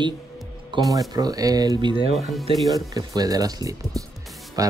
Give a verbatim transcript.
Y como el, el video anterior que fue de las lipos.